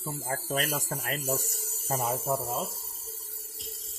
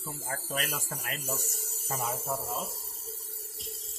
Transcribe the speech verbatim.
Kommt aktuell aus dem Einlasskanal gerade raus.